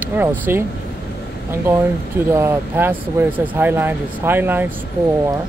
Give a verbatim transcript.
Well, see, I'm going to the past where it says Highline. It's Highline Sport.